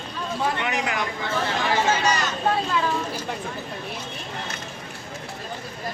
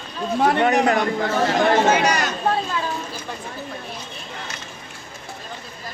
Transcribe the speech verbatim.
Good morning madam.